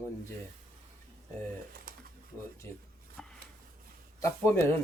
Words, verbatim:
이제 에, 뭐 이제 딱 보면은